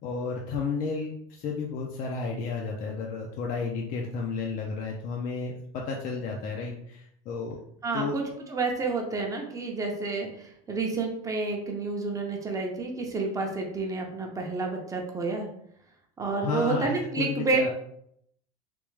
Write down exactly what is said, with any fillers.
और थंबनेल से भी बहुत सारा आइडिया आ जाता है, अगर थोड़ा एडिटेड थंबनेल लग रहा है तो हमें पता चल जाता है, राइट? तो हाँ, जो कुछ-कुछ वैसे होते हैं ना कि जैसे रिसेंट में एक न्यूज़ उन्होंने चलाई थी कि शिल्पा शेट्टी ने अपना पहला बच्चा खोया। और वो हाँ, होता है ना स्कूल में क्लिकबेट।